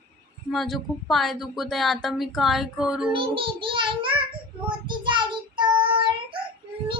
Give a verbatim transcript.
माझं खूप पाय दुखत आहे. आता मी काय करू? दीदी आहे ना मोठी जाळी तर मी